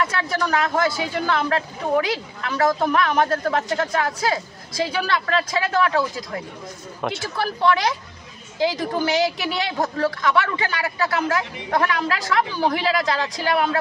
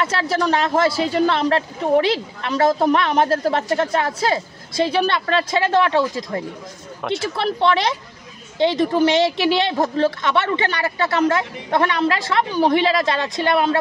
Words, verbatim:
আচার যেন না হয় সেই জন্য আমরা একটু ওরিড, আমরাও তো মা, আমাদের তো বাচ্চা কাচ্চা আছে, সেই জন্য আপনার ছেড়ে দেওয়াটা উচিত হয়নি। কিছুক্ষণ পরে এই দুটো মেয়েকে নিয়ে ভদ্রলোক আবার উঠেন আরেকটা কামরায়, তখন আমরা সব মহিলারা যারা ছিলাম আমরা